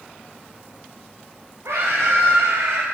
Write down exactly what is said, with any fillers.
(no speech)